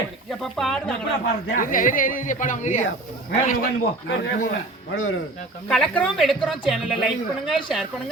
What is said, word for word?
Ya papa ada mana parda? Ini ini ini padang ini. Hei, bukan bu. Kalau kerom, eduk kerom channel like, kunengai share kunengai.